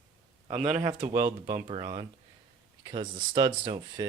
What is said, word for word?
I'm going to have to weld the bumper on because the studs don't fit.